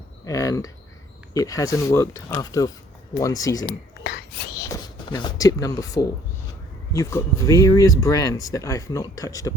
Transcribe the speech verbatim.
and it hasn't worked after one season. Now, tip number four. You've got various brands that I've not touched upon.